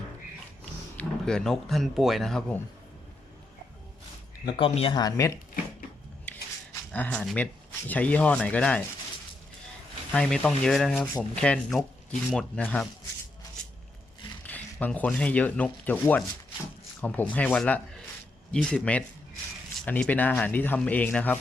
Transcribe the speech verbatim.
เผื่อนกท่านป่วยนะครับผมแล้วก็มีอาหารเม็ดอาหารเม็ดใช้ยี่ห้อไหนก็ได้ให้ไม่ต้องเยอะนะครับผมแค่นกกินหมดนะครับบางคนให้เยอะนกจะอ้วนของผมให้วันละยี่สิบเม็ดอันนี้เป็นอาหารที่ทำเองนะครับ